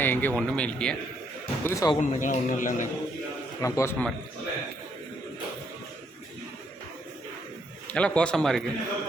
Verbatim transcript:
எங்கேயும் ஒன்றுமே இல்லையே. புதுசாக ஓப்பன் பண்ணிக்கலாம், ஒன்றும் இல்லைன்னு எல்லாம் கோசமாக இருக்குது, எல்லாம் கோசமாக இருக்குது.